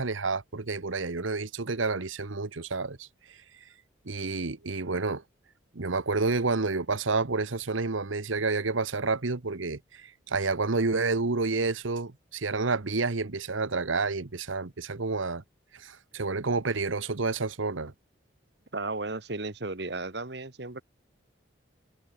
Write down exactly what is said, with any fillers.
alejadas porque por allá yo no he visto que canalicen mucho, ¿sabes? Y, y bueno, yo me acuerdo que cuando yo pasaba por esas zonas, mi mamá me decía que había que pasar rápido porque allá cuando llueve duro y eso, cierran las vías y empiezan a atracar y empieza, empieza como a, se vuelve como peligroso toda esa zona. Ah, bueno, sí, la inseguridad también siempre.